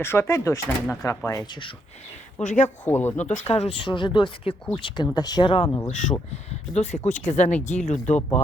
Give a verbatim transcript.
Що, опять дощ, мабуть, накрапає, чи що? Боже, як холодно. То ж кажуть, що жидовські кучки, ну так ще рано, ви що? Жидовські кучки за неділю до